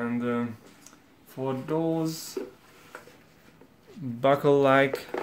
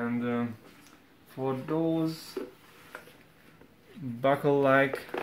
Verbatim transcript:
And uh, for those buckle-like